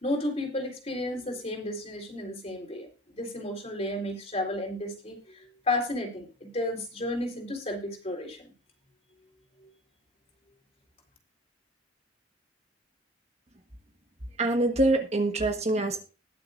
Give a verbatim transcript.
No two people experience the same destination in the same way. This emotional layer makes travel endlessly fascinating. It turns journeys into self exploration. Another interesting aspect